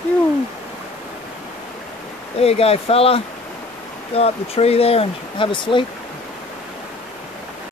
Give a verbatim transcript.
There you go, fella. Go up the tree there and have a sleep.